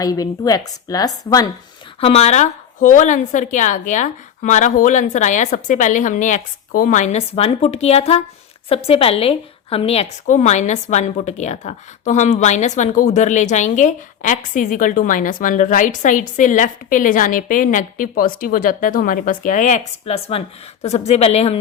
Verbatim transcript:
Five into x plus one. हमारा whole answer क्या आ गया, हमारा होल आंसर आया, सबसे पहले हमने x को माइनस वन पुट किया था, सबसे पहले हमने x को माइनस वन पुट किया था, तो हम माइनस वन को उधर ले जाएंगे, x is equal to minus one, right side से लेफ्ट पे ले जाने पे नेगेटिव पॉजिटिव हो जाता है, तो हमारे पास क्या है x प्लस वन। तो सबसे पहले हम